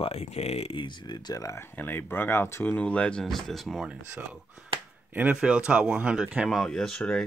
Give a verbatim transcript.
A K A Easy the Jedi. And they brought out two new legends this morning. So N F L Top one hundred came out yesterday.